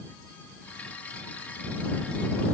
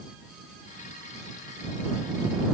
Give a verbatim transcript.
(no speech)